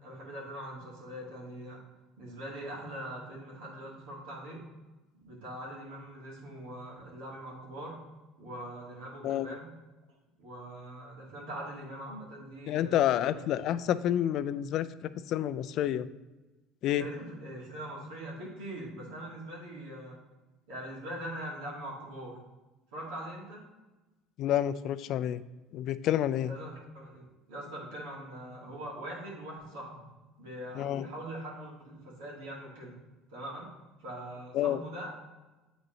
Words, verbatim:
انا بحب الافلام عن المسلسلات يعني. بالنسبه لي احلى فيلم لحد دلوقتي اتفرجت عليه بتاع عادل امام اللي اسمه آه، اللعب مع الكبار والارهاب اه. والكباب. والافلام بتاع عادل امام عامه يعني دي انت بالنسبه لي. أفل- احسن فيلم بالنسبه لك في تاريخ السينما المصريه في ايه؟ تاريخ الف- السينما المصريه في كتير، بس انا بالنسبه لي آه، يعني بالنسبه لي انا يعني اللعب مع الكبار. اتفرجت عليه انت؟ لا، ما اتفرجتش عليه. بيتكلم عن ايه؟ لازم تتفرج عليه يا اسطى. بيتكلم عن آه، هو واحد وواحد صاحبه بي- اه. بيحاولوا يحاربوا الفساد يعني وكده. تمام. اه. فصاحبه ده